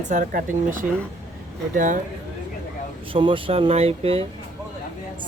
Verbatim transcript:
laser cutting machine, এটা সমস্যা নাইফে